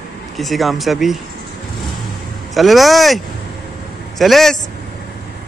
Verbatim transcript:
किसी काम से अभी। चले भाई चले।